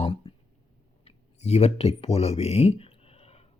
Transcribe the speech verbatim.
இவற்றைப் போலவே